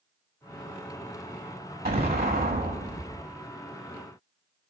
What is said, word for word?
(no speech)